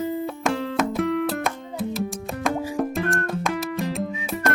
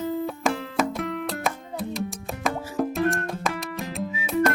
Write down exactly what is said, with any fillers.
(no speech)